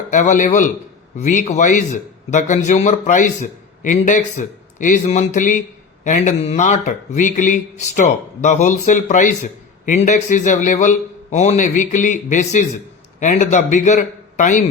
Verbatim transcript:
available. Week wise, the consumer price index is monthly and not weekly stock. The wholesale price index is available on a weekly basis and the bigger time